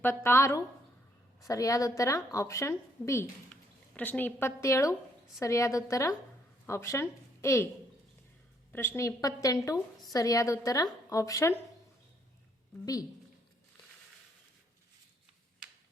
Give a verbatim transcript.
ಇಪ್ಪತ್ತಾರು ಸರಿಯಾದ ಉತ್ತರ ಆಪ್ಷನ್ ಬಿ. ಪ್ರಶ್ನೆ ಇಪ್ಪತ್ತೇಳು ಸರಿಯಾದ ಉತ್ತರ ಆಪ್ಷನ್ ಎ. ಪ್ರಶ್ನೆ ಇಪ್ಪತ್ತೆಂಟು ಸರಿಯಾದ ಉತ್ತರ ಆಪ್ಷನ್ ಬಿ.